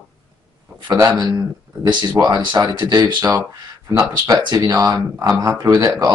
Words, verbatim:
for them, and this is what I decided to do. So from that perspective, you know, I'm I'm happy with it. I've got